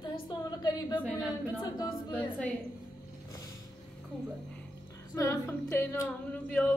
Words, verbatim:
دست اونو قریبه بودن بسه دوست بوده خوبه من خم تینا همونو بیا